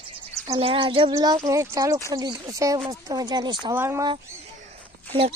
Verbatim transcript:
અને આજે બ્લોગ મેં ચાલુ કરી દીધો છે મસ્ત મજાની સવારમાં. અને